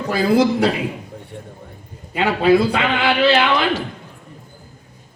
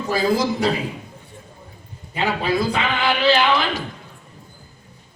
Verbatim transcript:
ભણવું જ નહીં. એને ભણવું તારા હારે આવે ને